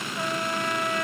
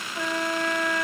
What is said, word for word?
(no speech)